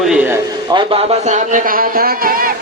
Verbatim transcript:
है। और बाबा साहब ने कहा था